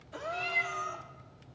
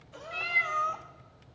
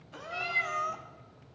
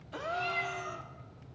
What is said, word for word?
(no speech)